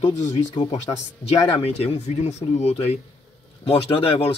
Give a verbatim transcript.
todos os vídeos que eu vou postar diariamente, aí, um vídeo no fundo do outro aí, mostrando a evolução